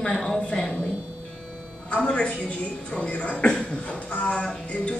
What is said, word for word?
My own family. I'm a refugee from Iraq. Uh, in